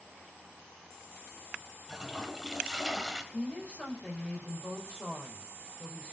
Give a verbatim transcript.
He knew something made them both sorry, so he